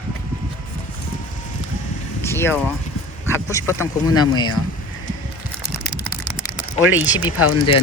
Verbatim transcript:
귀여워. 갖고 싶었던 고무나무예요. 원래 이십이 파운드였는데